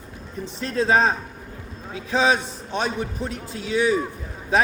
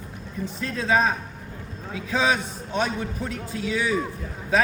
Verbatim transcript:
Consider that, because I would put it to you,